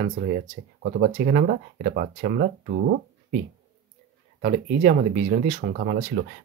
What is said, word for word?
Cancel হয়ে যাচ্ছে। কত পাচ্ছি এখানে আমরা? এটা পাচ্ছি আমরা টু পি। তাহলে এই যে আমাদের বীজগাণিতিক সংখ্যামালা ছিল,